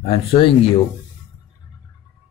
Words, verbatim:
and showing you